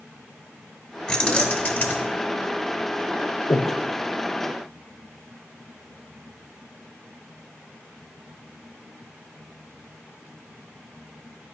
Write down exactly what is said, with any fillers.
(no speech)